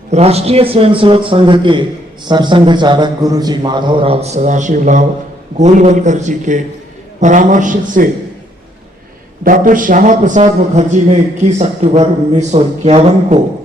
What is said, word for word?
राष्ट्रीय स्वयंसेवक संघ के सरसंघ चालक गुरुजी माधवराव सदाशिवराव गोलवलकर जी के परामर्श से डॉक्टर श्यामा प्रसाद मुखर्जी ने इक्कीस अक्टूबर उन्नीस सौ इक्यावन को